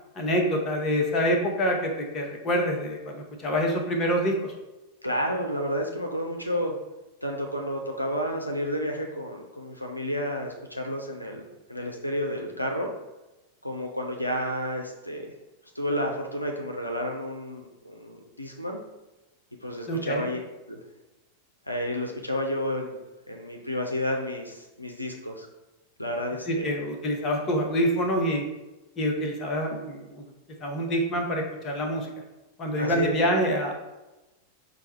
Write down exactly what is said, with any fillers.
anécdota de esa época que te que recuerdes de cuando escuchabas esos primeros discos. Claro, la verdad es que me acuerdo mucho, tanto cuando tocaba salir de viaje con con mi familia a escucharlos en el en el estéreo del carro, como cuando ya, este, pues, tuve la fortuna de que me regalaran un un Discman y, pues, escuchaba Okey. ahí ahí lo escuchaba yo en en mi privacidad, mis mis discos. La verdad Es es decir, que que utilizabas tus audífonos y y utilizabas, mm, utilizabas un Discman para escuchar la música cuando iban así de es. viaje a